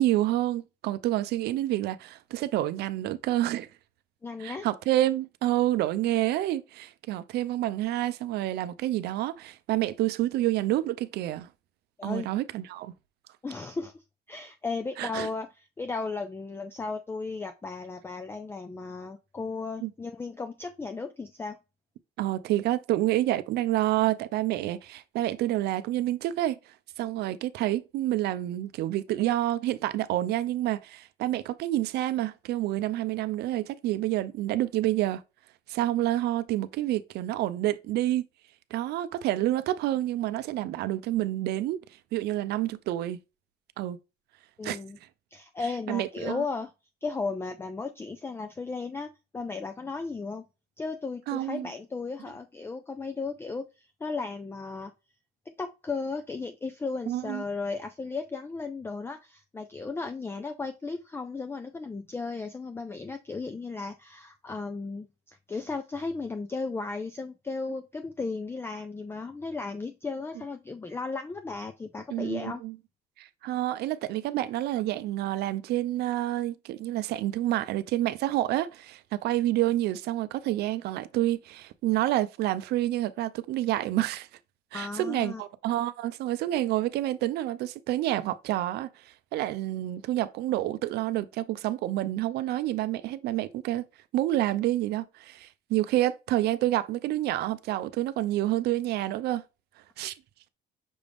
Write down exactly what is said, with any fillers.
nhiều hơn, còn tôi còn suy nghĩ đến việc là tôi sẽ đổi ngành nữa cơ. Ngành á? Học thêm, ừ, đổi nghề ấy, kiểu học thêm văn bằng hai xong rồi làm một cái gì đó. Ba mẹ tôi xúi tôi vô nhà nước nữa kia kìa. Ôi Ơi. đau hết cả đầu. Ê, biết đâu biết đâu lần lần sau tôi gặp bà là bà đang làm ờ, cô nhân viên công chức nhà nước thì sao? Ờ thì có tôi cũng nghĩ vậy, cũng đang lo tại ba mẹ ba mẹ tôi đều là công nhân viên chức ấy, xong rồi cái thấy mình làm kiểu việc tự do hiện tại đã ổn nha, nhưng mà ba mẹ có cái nhìn xa mà kêu mười năm hai mươi năm nữa thì chắc gì bây giờ đã được như bây giờ, sao không lo ho tìm một cái việc kiểu nó ổn định đi, đó có thể là lương nó thấp hơn nhưng mà nó sẽ đảm bảo được cho mình đến ví dụ như là năm chục tuổi. Ừ, Ừ. Ê ba mà mẹ tôi kiểu lo. ờ, cái hồi mà bà mới chuyển sang làm freelance á, ba mẹ bà có nói nhiều không? Chứ tôi tôi thấy Không. bạn tôi á hả, kiểu có mấy đứa kiểu nó làm uh, TikToker á, kiểu dạng Ừ. influencer rồi affiliate gắn link đồ đó, mà kiểu nó ở nhà nó quay clip không, xong rồi nó có nằm chơi, rồi xong rồi ba mẹ nó kiểu dạng như là um, kiểu sao tao thấy mày nằm chơi hoài, xong kêu kiếm tiền đi làm gì mà không thấy làm gì hết trơn á, xong rồi kiểu bị lo lắng á bà, thì bà có bị vậy không? Ừ. Ờ, ý là tại vì các bạn đó là dạng ờ, làm trên ờ, kiểu như là sàn thương mại rồi trên mạng xã hội á, là quay video nhiều xong rồi có thời gian còn lại tôi nói là làm free nhưng thật ra tôi cũng đi dạy mà. Suốt ngày À. ngồi ờ, xong rồi suốt ngày ngồi với cái máy tính, hoặc là tôi sẽ tới nhà học trò á. Với lại thu nhập cũng đủ tự lo được cho cuộc sống của mình, không có nói gì ba mẹ hết, ba mẹ cũng kêu muốn làm đi gì đâu. Nhiều khi á, thời gian tôi gặp mấy cái đứa nhỏ học trò của tôi nó còn nhiều hơn tôi ở nhà nữa cơ.